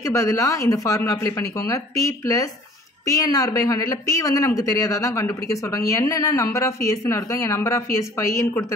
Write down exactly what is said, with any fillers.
க்கு பதிலா இந்த ஃபார்முலா அப்ளை பண்ணிக்கோங்க. p plus pnr by one hundred ல p வந்து நமக்கு தெரியாதா தான் கண்டுபிடிக்க சொல்றாங்க. n னா நம்பர் ஆஃப் years னு அர்த்தம். இங்க நம்பர் ஆஃப் years five ன்னு கொடுத்து